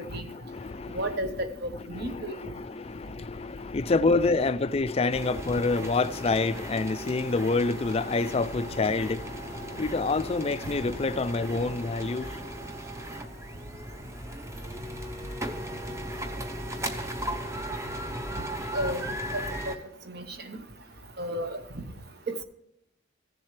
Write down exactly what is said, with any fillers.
routine. What does that work mean to you? It's about the empathy, standing up for uh, what's right and seeing the world through the eyes of a child. It also makes me reflect on my own values. Uh, that's a perfect summation. Uh, it's